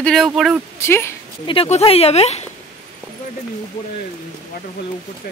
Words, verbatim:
নদীর উপরে উঠছি। এটা কোথায় যাবে?